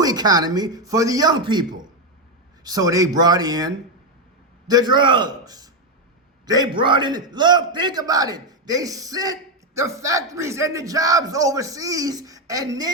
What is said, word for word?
economy for the young people. So they brought in the drugs. They brought in, look, think about it. They sent the factories and the jobs overseas, and then